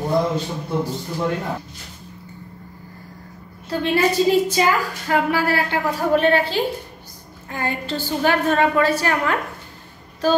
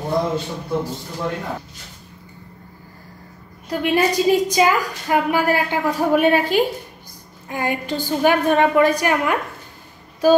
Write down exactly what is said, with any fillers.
ওসব তো বুঝতে পারি না। তো বিনা চিনির চা। আপনাদের একটা কথা বলে রাখি, একটু সুগার ধরা পড়েছে আমার, তো